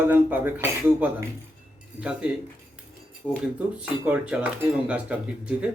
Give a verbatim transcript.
উপাদান পাবে, খাদ্য উপাদান, যাতে ও কিন্তু শিকড় চালাতে এবং গাছটা বৃদ্ধিতে